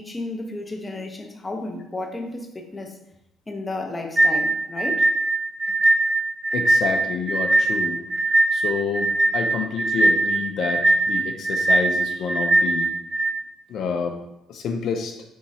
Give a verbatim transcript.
teaching the future generations how important is fitness in the lifestyle, right? Exactly, you are true. So I completely agree that the exercise is one of the uh, simplest